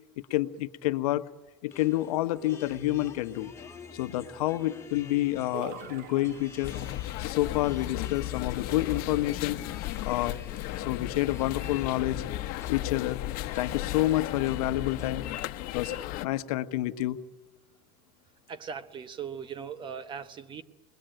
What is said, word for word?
it can it can work, it can do all the things that a human can do. So that how it will be uh, in going future. So far we discussed some of the good information, uh, so we shared a wonderful knowledge to each other. Thank you so much for your valuable time. It was nice connecting with you. Exactly. So, you know, uh, as we